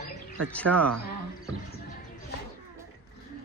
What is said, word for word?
अच्छा